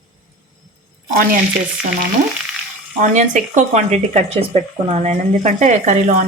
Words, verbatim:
Onions వేస్తున్నాను. Onions ఎక్కువ quantity cut చేసి పెట్టుకున్నాను నేను, ఎందుకంటే కర్రీలో